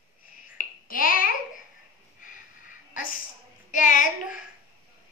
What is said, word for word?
Then, uh, then